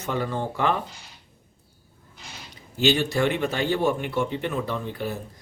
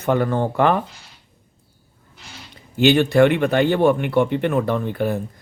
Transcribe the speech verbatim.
फलनों का, ये जो थ्योरी बताई है वो अपनी कॉपी पे नोट डाउन भी करें।